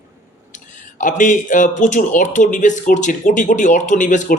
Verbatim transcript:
আপনি প্রচুর অর্থ নিবেশ করছেন, কোটি কোটি অর্থ নিবেশ করছেন।